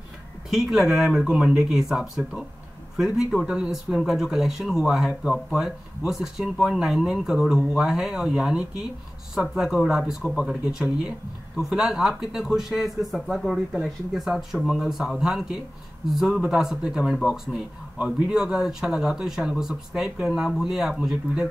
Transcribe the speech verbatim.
ठीक लग रहा है मेरे को मंडे के हिसाब से। तो फिर भी टोटल इस फिल्म का जो कलेक्शन हुआ है प्रॉपर वो सोलह पॉइंट नाइन नाइन करोड़ हुआ है, और यानी कि सत्रह करोड़ आप इसको पकड़ के चलिए। तो फिलहाल आप कितने खुश हैं इसके सत्रह करोड़ के कलेक्शन के साथ शुभ मंगल सावधान के, जरूर बता सकते हैं कमेंट बॉक्स में। और वीडियो अगर अच्छा लगा तो इस चैनल को सब्सक्राइब करना ना भूलिए। आप मुझे ट्विटर